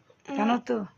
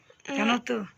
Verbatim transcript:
জানো তো?